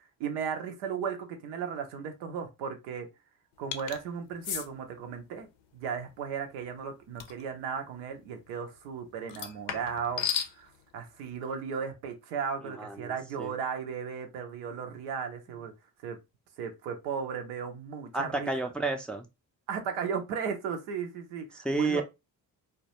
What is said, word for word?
Y me da risa el hueco que tiene la relación de estos dos, porque como era así en un principio, como te comenté, ya después era que ella no, lo, no quería nada con él y él quedó súper enamorado, así dolido, despechado, que lo que hacía era sí. llorar y beber, perdió los reales, se, se, se fue pobre, veo mucho. Hasta risa. Cayó preso. Hasta cayó preso, sí, sí, sí. Sí. Uno,